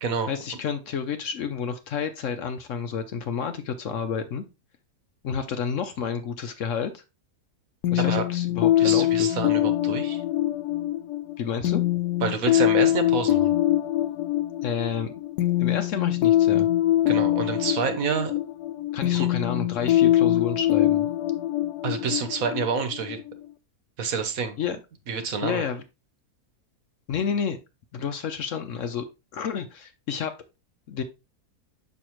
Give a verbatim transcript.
Genau. Heißt, ich könnte theoretisch irgendwo noch Teilzeit anfangen, so als Informatiker zu arbeiten und habe da dann nochmal ein gutes Gehalt. Ich weiß nicht, ob das überhaupt erlaubt ist. Bist du bis dahin überhaupt durch? Wie meinst du? Weil du willst ja im ersten Jahr Pause machen. Ähm, im ersten Jahr mache ich nichts, ja. Genau, und im zweiten Jahr kann ich so, keine Ahnung, drei, vier Klausuren schreiben. Also bis zum zweiten Jahr aber auch nicht durch. Das ist ja das Ding. Ja. Wie willst du dann arbeiten? Ja, ja. Nee, nee, nee. Du hast falsch verstanden. Also, ich habe den